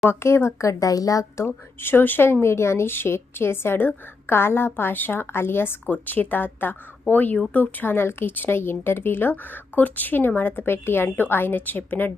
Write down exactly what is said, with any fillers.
ఒకే ఒక్క డైలాగ్తో సోషల్ మీడియాని షేక్ చేశాడు కాలా పాషా అలియాస్ కుర్చీ తాత. ఓ యూట్యూబ్ ఛానల్కి ఇచ్చిన ఇంటర్వ్యూలో కుర్చీని మడతపెట్టి అంటూ ఆయన చెప్పిన